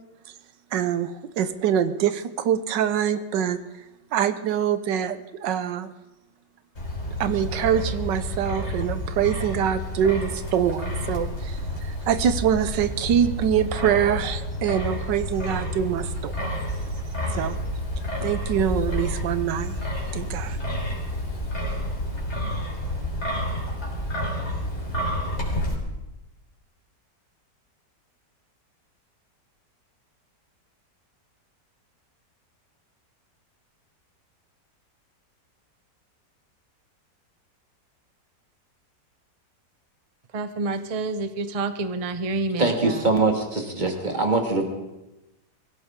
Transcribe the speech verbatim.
Um, it's been a difficult time, but I know that uh, I'm encouraging myself and I'm praising God through the storm. So I just want to say, keep me in prayer, and I'm praising God through my storm. So thank you, and I'll release my night to God. Prophet Martez, if you're talking, we're not hearing you. Man. Thank you so much, Sister Jessica. I want you to